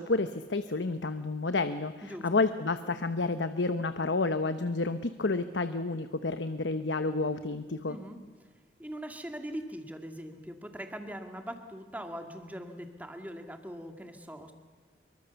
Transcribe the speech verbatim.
oppure se stai solo imitando un modello. A Giusto. volte basta cambiare davvero una parola o aggiungere un piccolo dettaglio unico per rendere il dialogo autentico. Mhm. In una scena di litigio, ad esempio, potrei cambiare una battuta o aggiungere un dettaglio legato, che ne so,